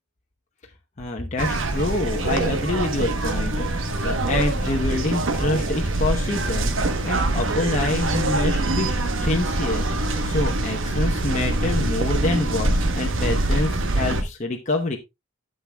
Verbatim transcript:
Uh, that's true. I agree with your point. And rebuilding trust is possible. Apologizing must be sincere. So actions matter more than words, and patience helps recovery.